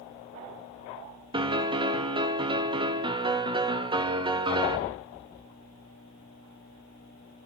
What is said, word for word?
(no speech)